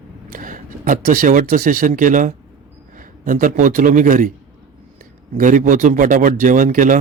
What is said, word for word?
आजचं शेवटचं सेशन केलं. नंतर पोचलो मी घरी. घरी पोचून पटापट जेवण केलं.